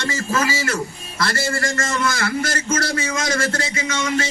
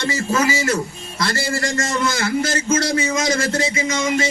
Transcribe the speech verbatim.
మీ కూలీలు, అదే విధంగా అందరికి కూడా మీ ఇవాళ వ్యతిరేకంగా ఉంది.